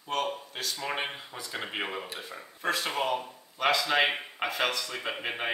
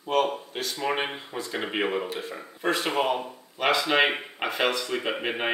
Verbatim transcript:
Well, this morning was going to be a little different. First of all, last night I fell asleep at midnight.